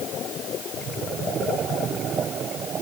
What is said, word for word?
(no speech)